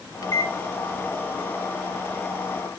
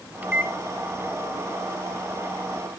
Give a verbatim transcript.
(no speech)